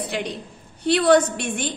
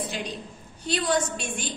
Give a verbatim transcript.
yesterday. He was busy